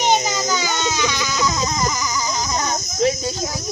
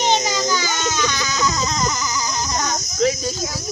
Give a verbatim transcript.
কই দেখি